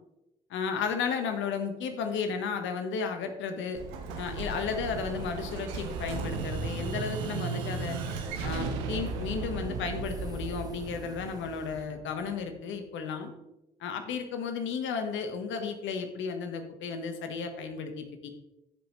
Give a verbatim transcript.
அ அதனால நம்மளோட முக்கிய பங்கு என்னன்னா, அத வந்து அகற்றது, அ அல்லது அத வந்து மறுசுழற்சிக்கு பயன்படுத்துறது. எந்த அளவுக்கு நம்ம வந்துட்டு அத அ மீ மீண்டும் வந்து பயன்படுத்த முடியும் அப்படிங்கிறதுல தான் நம்மளோட கவனம் இருக்கு இப்போலாம். அ அப்படி இருக்கும்போது நீங்க வந்து உங்க வீட்ல எப்படி வந்து அந்த குப்பைய வந்து சரியா பயன்படுத்திட்டு இருக்கீங்க?